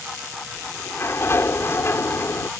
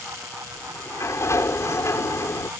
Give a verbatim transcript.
(no speech)